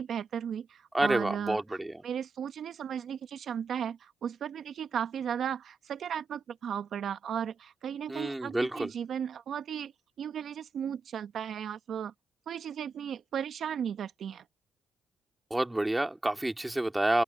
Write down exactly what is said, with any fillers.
बेहतर हुई अरे और वाह! बहुत बढ़िया। मेरे सोचने-समझने की जो क्षमता है, उस पर भी देखिए काफ़ी ज़्यादा सकारात्मक प्रभाव पड़ा और कहीं न कहीं हुँ, अब देखिए बिल्कुल। जीवन बहुत ही यूँ कह लीजिए स्मूथ चलता है और कोई चीज़ें इतनी परेशान नहीं करती हैं। बहुत बढ़िया, काफ़ी अच्छे से बताया